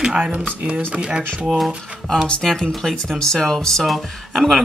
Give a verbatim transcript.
items is the actual um, stamping plates themselves. So I'm going to